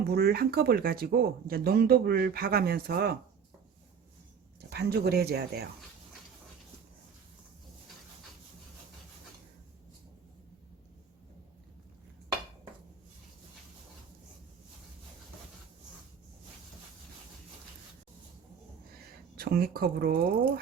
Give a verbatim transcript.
물 한 컵을 가지고 이제 농도를 봐가면서 반죽을 해줘야 돼요. 종이컵으로